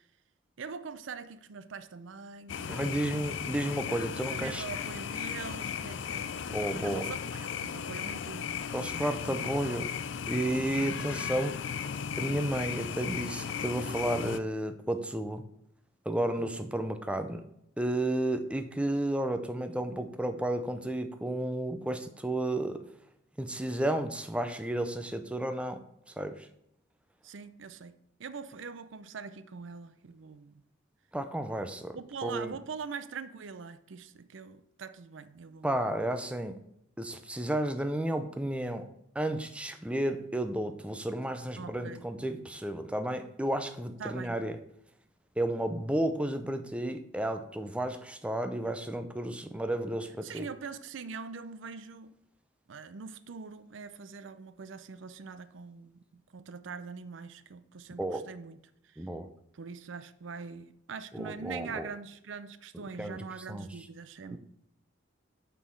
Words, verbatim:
Eu vou conversar aqui com os meus pais também, Mas diz-me diz uma coisa, tu não ver queres. o apoio deles, o que é que. Oh, Eles oh, apoiam, apoiam muito isso. eles claro que te apoiam. E atenção, a minha mãe até disse que esteve a falar eh, com a Tsuba, agora no supermercado, eh, e que, olha, a tua mãe está um pouco preocupada contigo com, com esta tua indecisão de se vais seguir a licenciatura ou não, sabes? Sim, eu sei. Eu vou, eu vou conversar aqui com ela e vou. Pá, conversa. Vou pô-la, vou Foi. pô-la mais tranquila, que isto, que eu. Está tudo bem. Eu vou. Pá, é assim, se precisares da minha opinião antes de escolher, eu dou-te. Vou ser o mais Ok. transparente contigo possível, tá bem? Eu acho que Está bem. veterinária é uma boa coisa para ti, é algo que tu vais gostar e vai ser um curso maravilhoso para Sim, eu ti. penso que sim, é onde eu me vejo eh, no futuro, é fazer alguma coisa assim relacionada com, com o tratar de animais, que eu, que eu sempre gostei Boa, muito. boa, Por isso acho que vai, acho que não boa, é- boa, nem há boa. grandes, grandes questões, já Grandes não há grandes questões. dúvidas. É,